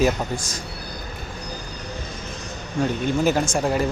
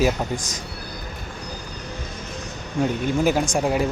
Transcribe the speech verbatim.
yaparız ನೋಡಿ ಇಲ್ಲಿ ಮುಂದೆ ಕಾಣಿಸ್ತಾ ಇರೋ ಗಾಡಿ